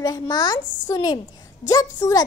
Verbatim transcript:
रहमान सुने। जब सूरत